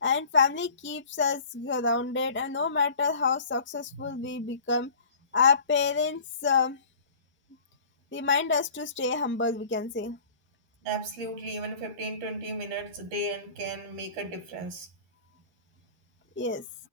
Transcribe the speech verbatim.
And family keeps us grounded, and no matter how successful we become, our parents uh, remind us to stay humble, we can say. Absolutely, even fifteen twenty minutes a day and can make a difference. Yes.